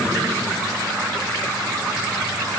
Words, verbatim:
(no speech)